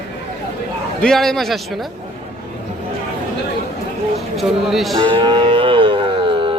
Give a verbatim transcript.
দুই আড়াই মাস আসবে না? চল্লিশ